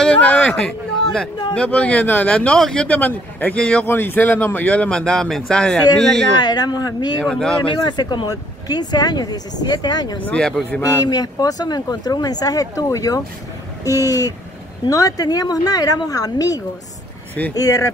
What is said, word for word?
No, no, no, no, no, porque no, la, no, yo te mand... es que yo con Isela no, yo le mandaba mensajes de sí, amigos. Sí, verdad, éramos amigos, muy amigos hace como quince años, diecisiete años, ¿no? Sí, aproximadamente. Y mi esposo me encontró un mensaje tuyo y no teníamos nada, éramos amigos. Sí. Y de repente